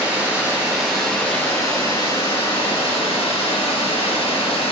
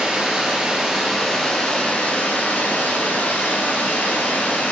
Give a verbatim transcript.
(no speech)